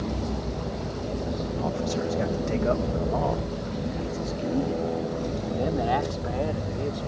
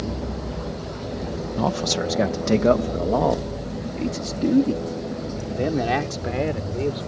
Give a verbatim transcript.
Officer's got to take up for the law. It's his duty. Them that acts bad and lives